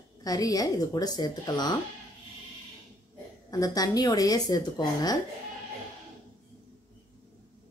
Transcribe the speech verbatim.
கறியை இது கூட சேர்த்துக்கலாம். அந்த தண்ணியோடையே சேர்த்துக்கோங்க.